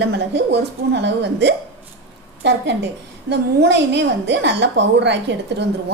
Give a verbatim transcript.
மிளகு ஒரு ஸ்பூன் அளவு வந்து கற்கண்டு இந்த மூணையுமே வந்து நல்லா பவுடர் ஆக்கி எடுத்துட்டு வந்துருவோம்